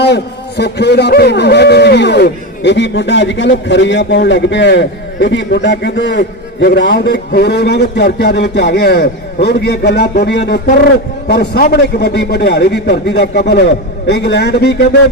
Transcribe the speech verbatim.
ਸੁੱਖੇ ਦਾ ਪਿੰਡ ਹੈ ਮੇਰੀਓ। ਇਹ ਵੀ ਮੁੰਡਾ ਅੱਜ ਕੱਲ ਖਰੀਆਂ ਪਾਉਣ ਲੱਗ ਪਿਆ। ਇਹ ਵੀ ਮੁੰਡਾ ਕਹਿੰਦੇ ਜਗਰਾਉਂ ਦੇ ਖੋਰੇ ਵਾਂਗ ਚਰਚਾ ਦੇ ਵਿੱਚ ਆ ਗਿਆ। ਹੋਣਗੀਆਂ ਗੱਲਾਂ ਦੁਨੀਆ ਦੇ ਉੱਪਰ, ਪਰ ਸਾਹਮਣੇ ਕਬੱਡੀ ਮੰਡਿਆਲੇ ਦੀ ਧਰਤੀ ਦਾ ਕਮਲ ਇੰਗਲੈਂਡ ਵੀ ਕਹਿੰਦੇ